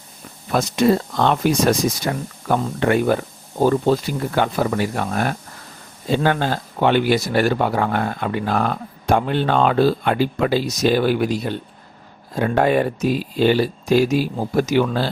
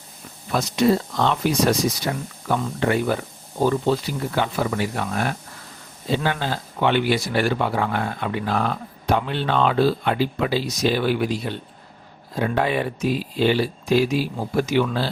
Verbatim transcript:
First office assistant cum driver ஒரு போஸ்டிங்க்கு call for பண்ணியிருக்காங்க. என்னென்ன குவாலிஃபிகேஷன் எதிர்பார்க்குறாங்க அப்படின்னா, தமிழ்நாடு அடிப்படை சேவை விதிகள் ரெண்டாயிரத்தி ஏழு தேதி முப்பத்தி ஒன்று